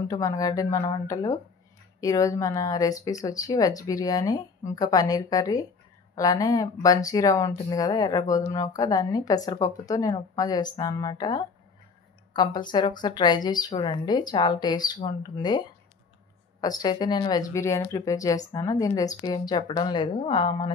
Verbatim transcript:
To మన garden మన వంటలు. ఈరోజు మన రెసిపీస్ వచ్చి వెజ్ బిర్యానీ, ఇంకా పన్నీర్ కర్రీ, అలానే బన్సీ రవ్వ ఉంటుంది కదా ఎర్ర గోధుమ నూక, దాన్ని పెసరపప్పుతో నేను ఉప్మా చేస్తాను అనమాట. కంపల్సరీ ఒకసారి ట్రై చేసి చూడండి, చాలా టేస్ట్గా ఉంటుంది. ఫస్ట్ అయితే నేను వెజ్ బిర్యానీ ప్రిపేర్ చేస్తున్నాను. దీని రెసిపీ ఏం చెప్పడం లేదు, మన